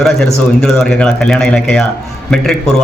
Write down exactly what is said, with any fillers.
ಶಿವರಾಜ್ ಅರಸು ಹಿಂದುಳಿದ ವರ್ಗಗಳ ಕಲ್ಯಾಣ ಇಲಾಖೆಯ ಮೆಟ್ರಿಕ್ ಪೂರ್ವ